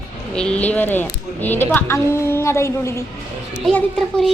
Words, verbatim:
വെള്ളി വരെ ഇതിൻ്റെ അങ്ങനത്തെ അതിൻ്റെ ഉള്ളിൽ അയ്യ അത് ഇത്ര പോരെ.